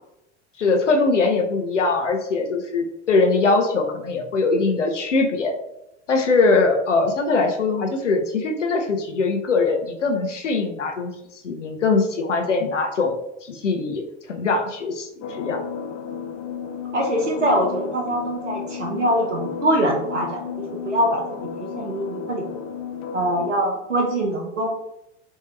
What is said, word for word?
是的，侧重点也不一样，而且就是对人的要求可能也会有一定的区别。但是呃，相对来说的话，就是其实真的是取决于个人，你更能适应哪种体系，你更喜欢在哪种体系里成长学习，是这样的。而且现在我觉得大家都在强调一种多元发展，就是不要把自己局限于一个领域，呃，要多技能多